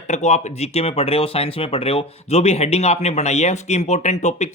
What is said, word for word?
chapter को आप GK में पढ़ रहे हो, साइंस में पढ़ रहे हो, जो भी हेडिंग आपने बनाई है उसकी इंपॉर्टेंट टॉपिक